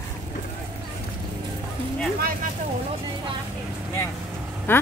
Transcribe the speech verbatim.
เนี่ยไม่ค่าโซ่รถในร้านเองเนี่ยฮะ